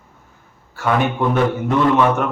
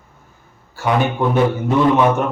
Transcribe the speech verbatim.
కానీ కొందరు హిందువులు మాత్రం